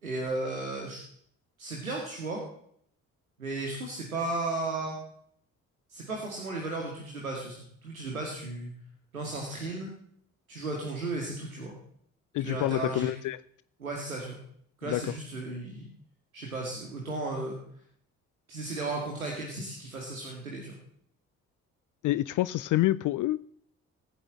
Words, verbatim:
Et euh, je- c'est bien, tu vois, mais je trouve que c'est pas, c'est pas forcément les valeurs de Twitch de base. Parce que Twitch de base, tu lances un stream, tu joues à ton jeu et c'est tout, tu vois. Et Tu tu vas parles de ta interagir. communauté. Ouais, c'est ça, tu vois. Que là, c'est D'accord. juste, euh, il- je sais pas, c'est autant euh, qu'ils essaient d'avoir un contrat avec M six et qu'ils fassent ça sur une télé, tu vois. Et, et tu penses que ce serait mieux pour eux?